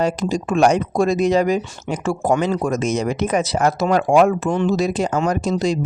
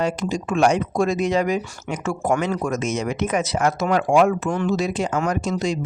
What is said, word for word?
কিন্তু একটু লাইক করে দিয়ে যাবে, একটু কমেন্ট করে দিয়ে যাবে, ঠিক আছে। আর তোমার অল বন্ধুদেরকে আমার কিন্তু এই